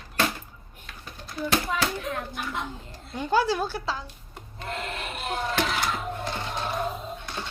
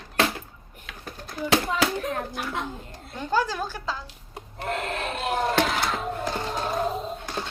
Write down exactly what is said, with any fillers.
没关系，我去打。